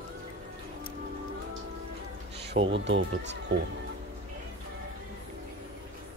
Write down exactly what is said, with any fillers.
小動物コーナー。